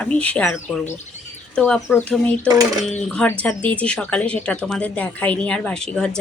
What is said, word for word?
আমি শেয়ার করব। তো প্রথমেই তো ঘর ঝাড় দিয়েছি সকালে, সেটা তোমাদের দেখাইনি আর, বাসি ঘর